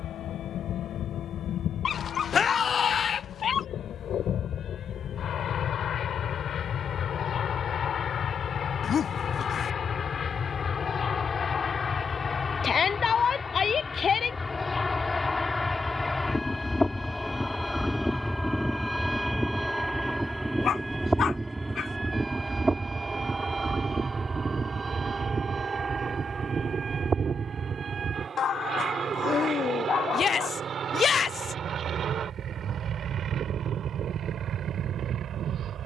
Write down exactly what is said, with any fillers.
ten dollars? Are you kidding? Yes! Yes!